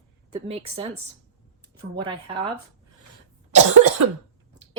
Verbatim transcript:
that makes sense for what I have.